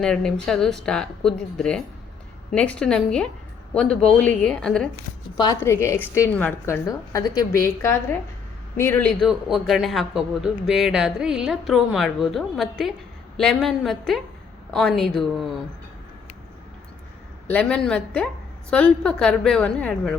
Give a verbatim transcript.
ಎರಡು ನಿಮಿಷ ಅದು ಸ್ಟಾ ಕುದ್ದಿದ್ರೆ ನೆಕ್ಸ್ಟ್ ನಮಗೆ ಒಂದು ಬೌಲಿಗೆ ಅಂದರೆ ಪಾತ್ರೆಗೆ ಎಕ್ಸ್ಟೆಂಡ್ ಮಾಡ್ಕೊಂಡು ಅದಕ್ಕೆ ಬೇಕಾದರೆ ನೀರುಳ್ಳಿದು ಒಗ್ಗರಣೆ ಹಾಕ್ಕೋಬೋದು, ಬೇಡ ಆದರೆ ಇಲ್ಲ ಥ್ರೋ ಮಾಡ್ಬೋದು. ಮತ್ತು ಲೆಮನ್ ಮತ್ತು ಆನ್ ಇದು ಲೆಮನ್ ಮತ್ತು ಸ್ವಲ್ಪ ಕರಿಬೇವನ್ನು ಆ್ಯಡ್ ಮಾಡಬೇಕು.